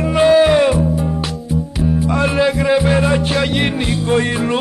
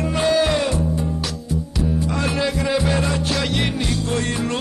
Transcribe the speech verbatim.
alegre ver a Chayinico y